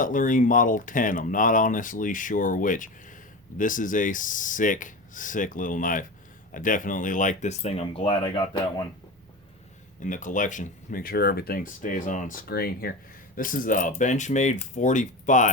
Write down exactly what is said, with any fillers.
Cutlery Model ten. I'm not honestly sure which. This is a sick, sick little knife. I definitely like this thing. I'm glad I got that one in the collection. Make sure everything stays on screen here. This is a Benchmade forty-five.